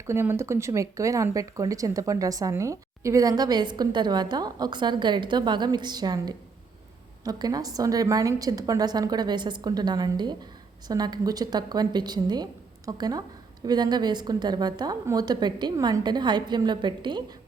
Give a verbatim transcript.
పెట్టుకునే ముందు కొంచెం ఎక్కువే నానబెట్టుకోండి చింతపండు రసాన్ని. ఈ విధంగా వేసుకున్న తర్వాత ఒకసారి గరిటెతో బాగా మిక్స్ చేయండి. ఓకేనా. సో రిమైనింగ్ చింతపండు రసాన్ని కూడా వేసేసుకుంటున్నానండి. సో నాకు ఇంకొంచెం తక్కువ అనిపించింది. ఓకేనా. ఈ విధంగా వేసుకున్న తర్వాత మూత పెట్టి మంటని హై ఫ్లేమ్లో పెట్టి